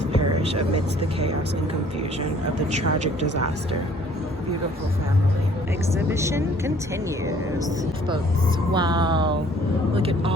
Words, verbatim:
perish amidst the chaos and confusion of the tragic disaster. Beautiful family. Exhibition continues. Boats. Wow. Look at all